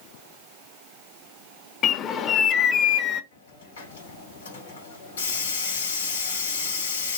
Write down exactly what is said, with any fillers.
(no speech)